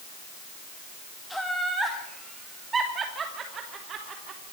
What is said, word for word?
(no speech)